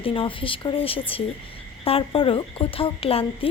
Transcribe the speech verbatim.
দিন অফিস করে এসেছি, তারপরও কোথাও ক্লান্তি